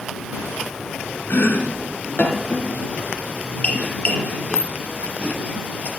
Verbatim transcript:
(no speech)